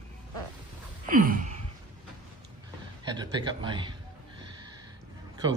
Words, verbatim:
Had to pick up my